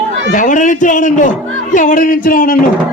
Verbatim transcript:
ఎవరి నుంచి రానన్ను ఎవరి నుంచి రానన్ను